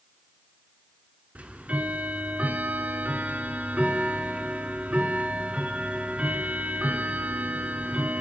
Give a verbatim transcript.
(no speech)